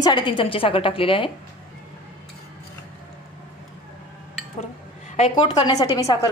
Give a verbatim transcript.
साडेतीन चमचे साखर टाकलेली आहे. कोट करण्यासाठी मी साखर